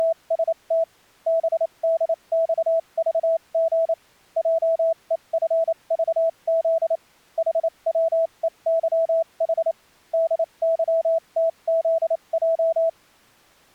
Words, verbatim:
(no speech)